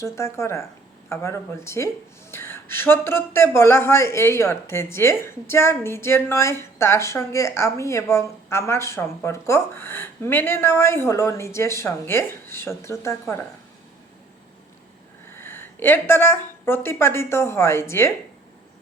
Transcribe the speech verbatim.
শত্রুতা করা। আবারও বলছি, শত্রুত্বে বলা হয় এই অর্থে যে যা নিজের নয় তার সঙ্গে আমি এবং আমার সম্পর্ক মেনে নেওয়াই হলো নিজের সঙ্গে শত্রুতা করা। এর দ্বারা প্রতিপাদিত হয় যে